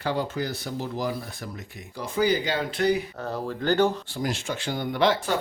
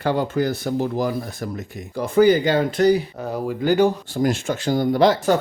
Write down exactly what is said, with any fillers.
cover pre-assembled one assembly key. Got a three year guarantee uh, with Lidl, some instructions on the back. So